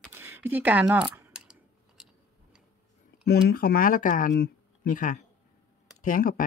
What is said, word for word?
วิธีการเนาะหมุนเข้ามาแล้วกันนี่ค่ะแทงเข้าไป